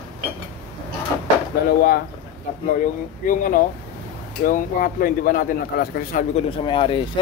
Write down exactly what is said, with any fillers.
Dalawa, tatlo. Yung, yung ano, yung pangatlo hindi ba natin nakalas kasi sabi ko dun sa may-ari,